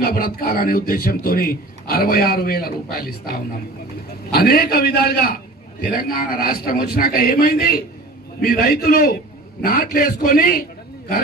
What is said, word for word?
బ్రతకాలనే ఉద్దేశంతో అరవై ఆరు వేల రూపాయలు ఇస్తా ఉన్నాం. అనేక విధాలుగా తెలంగాణ రాష్ట్రం వచ్చినాక ఏమైంది, మీ రైతులు నాట్లేసుకొని